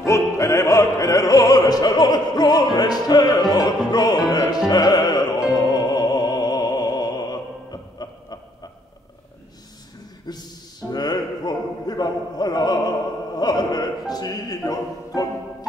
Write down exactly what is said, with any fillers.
tutte le macchine rovescerò, rovescerò, rovescerò. Se voleva parlare, signor, con